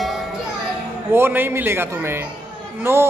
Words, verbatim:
वो नहीं मिलेगा तुम्हें। नो